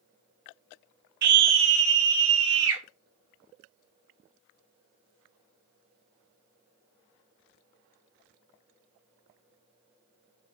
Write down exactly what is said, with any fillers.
(no speech)